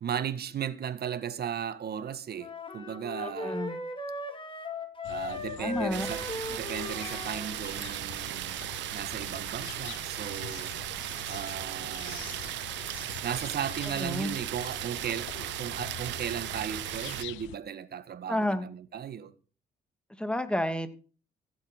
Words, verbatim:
Management lang talaga sa oras, eh. Kumbaga, Mm. ah, depende rin Tama. sa depende rin sa time zone nung nasa ibang bansa. So, ah, nasa sa'tin na lang yun, Mm. eh, kung a kung kel kung at kung kelan tayo puwede, 'di ba, dahil nagtatrabaho din Ah. naman tayo. Sabagay.